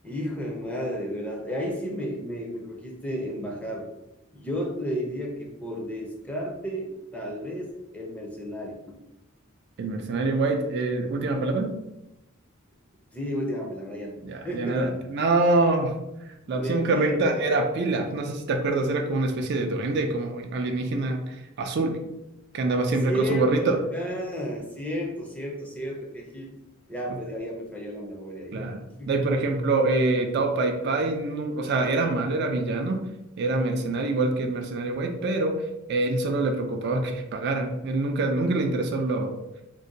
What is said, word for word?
Hijo de madre, ¿verdad? Ahí sí me, me, me cogiste en bajada. Yo te diría que por descarte, tal vez el mercenario. El mercenario White, eh, última palabra. Sí, última palabra ya. Ya, ya nada. No, la opción correcta era Pila. No sé si te acuerdas, era como una especie de duende, como alienígena azul, que andaba siempre con su Cierto, gorrito. ah, cierto, cierto, cierto, que sí. Ya, pues ya, ya me falló la memoria ahí. Claro. De ahí, por ejemplo, eh, Tao Pai Pai, no- o sea, era malo, era villano, era mercenario, igual que el mercenario White, pero él solo le preocupaba que le pagaran. Él nunca, nunca le interesó lo,